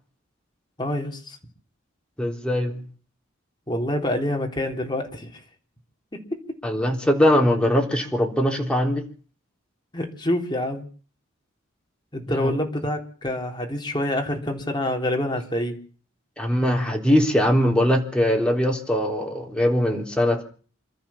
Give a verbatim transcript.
اه يس. ده ازاي؟ والله بقى ليها مكان دلوقتي. الله، تصدق انا ما جربتش وربنا شوف عندي. شوف يا عم، انت لو يا اللاب بتاعك حديث شوية آخر كام سنة غالبا هتلاقيه. عم حديث يا عم، بقول لك اللاب يا اسطى جايبه من سنة.